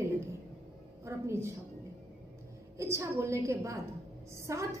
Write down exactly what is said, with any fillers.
लगे और अपनी इच्छा बोले। इच्छा बोलने के बाद सात